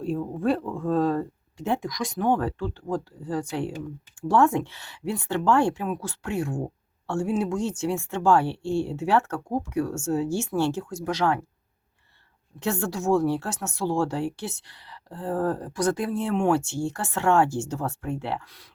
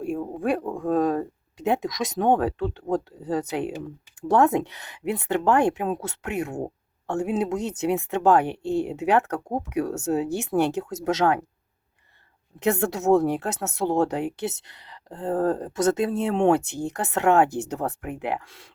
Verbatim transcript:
і ви підете в щось нове. Тут от цей блазень, він стрибає прямо якусь прірву, але він не боїться, він стрибає. І дев'ятка кубків з здійснення якихось бажань. Якесь задоволення, якась насолода, якісь е, позитивні емоції, якась радість до вас прийде.